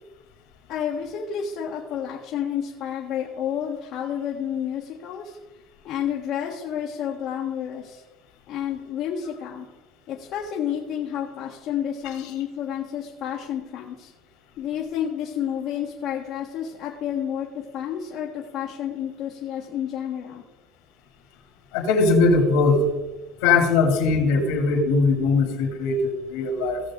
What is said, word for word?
I recently saw a collection inspired by old Hollywood musicals, and the dresses were so glamorous and whimsical. It's fascinating how costume design influences fashion trends. Do you think this movie inspired dresses appeal more to fans or to fashion enthusiasts in general? I think it's a bit of both. Fans love seeing their favorite movie moments recreated in real life,